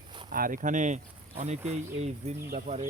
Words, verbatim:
আর এখানে অনেকেই এই জিন ব্যাপারে